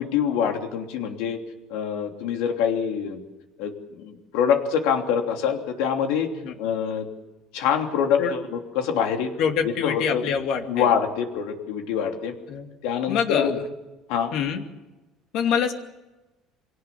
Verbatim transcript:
Creative वाढते तुमची म्हणजे अ, तुम्ही जर काही अ, प्रॉडक्टचं काम करत असाल, तर त्यामध्ये हं. अ, छान प्रॉडक्ट प्रो कसं बाहेर येत येतं प्रॉडक्टिव्हिटी होतं, आपली वाढते. वाढते, प्रॉडक्टिव्हिटी वाढते. अ, मग अ त्यानंतर हां. हं. मग मला